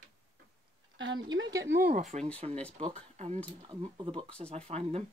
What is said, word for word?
Um, you may get more offerings from this book and um, other books as I find them.